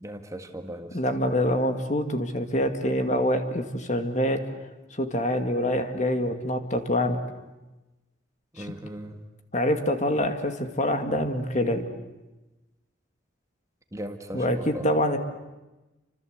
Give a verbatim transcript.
جامد فشخ والله يا اسطى. لما ببقى مبسوط ومش عارف ايه هتلاقيه بقى واقف وشغال، صوت عالي ورايح جاي وتنطط وعمل. م-م. عرفت أطلع إحساس الفرح ده من خلاله. جامد فشخ وأكيد والله. طبعا